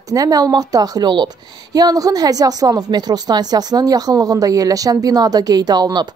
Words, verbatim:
məlumat daxil olub. Yanğın Həzi Aslanov metro stansiyasının yaxınlığında yerləşən binada qeydə alınıb.